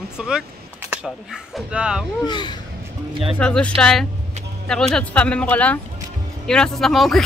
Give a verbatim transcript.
Und zurück. Schade. Da. Uh. Ja, das war so steil, da runter zu fahren mit dem Roller. Jonas ist nochmal umgekehrt.